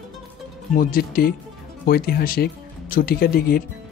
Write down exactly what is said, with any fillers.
মসজিদটি ঐতিহাসিক চুটিকা দিঘির